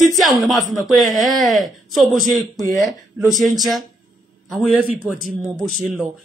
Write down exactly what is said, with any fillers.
títí àwọn èèyàn máa fi mọ̀ pé ẹ̀ so bó ṣe pè ẹ́ ló ṣe ń jẹ́ àwọn everybody mọ bó ṣe ń lọ